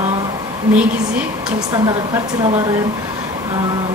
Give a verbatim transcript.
Негизи Кыргызстандагы квартираларын